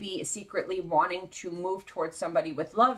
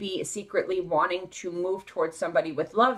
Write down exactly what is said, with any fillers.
be secretly wanting to move towards somebody with love